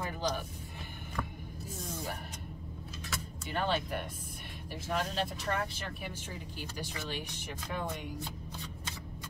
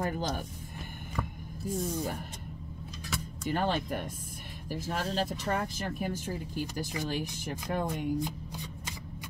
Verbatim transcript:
I love. Ooh, do not like this. There's not enough attraction or chemistry to keep this relationship going.